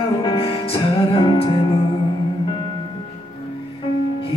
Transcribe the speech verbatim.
사랑 때문